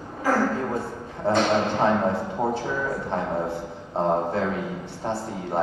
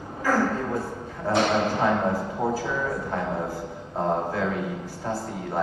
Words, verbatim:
It was a, a time of torture, a time of uh, very Stasi-like